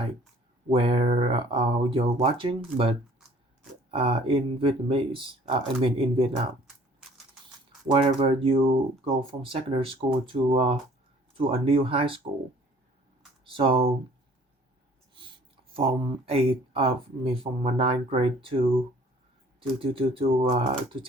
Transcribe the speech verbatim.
like where uh, you're watching, but uh, in Vietnamese, uh, I mean in Vietnam, wherever you go from secondary school to uh, to a new high school. So from eight, uh, I mean from a ninth grade to to to to to uh, to